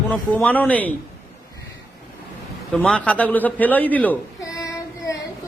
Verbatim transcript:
কোনো প্রমাণও নেই। তো মা খাতাগুলো সব ফেলাই দিল।